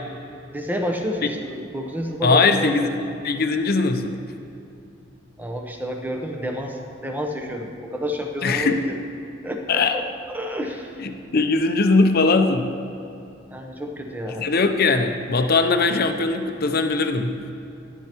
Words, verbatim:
Liseye başlıyorsun. Peki. dokuzuncu sınıfta Hayır, başlıyorsun. sekiz, sekizinci sınıf. Ama bak işte bak gördün mü demans, demans yaşıyorum. O kadar şampiyon olamadım ki. sekizinci sınıf falansın. Yani çok kötü ya. Lisede yok yani. Batuhan'la ben şampiyonluk kutlasam bilirdim.